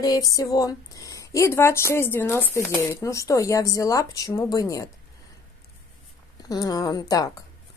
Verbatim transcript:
скорее всего. И двадцать шесть девяносто девять. Ну что, я взяла, почему бы нет. Так.